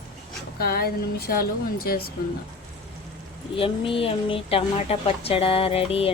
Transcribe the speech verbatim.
ఒక ఐదు నిమిషాలు ఉంచేసుకుందాం. యమ్మీ యమ్మీ టమాటా పచ్చడి రెడీ.